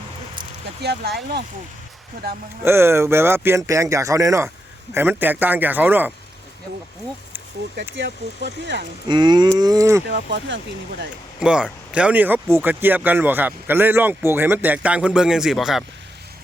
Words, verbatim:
กระเจี๊ยบหลายล่องปลูกถั่วดำเมืองเออแบบว่าเปลี่ยนแปลงจากเขาแน่นอนให้มันแตกต่างจากเขาเนาะปลูกปลูกปลูกกระเจี๊ยบปลูกปอเทืองอืมแต่ว่าปอเทืองปีนี้บ่ได้บ่แถวนี้เขาปลูกกระเจี๊ยบกันบ่ครับก็เลยล่องปลูกให้มันแตกต่างเพิ่นเบิ่งจังซี่บ่ครับ